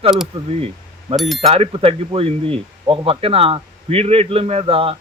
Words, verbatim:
కలుస్తుంది. మరి ఈ టారిఫ్ తగ్గిపోయింది. ఒక పక్కన ఫీడ్ రేట్ల మీద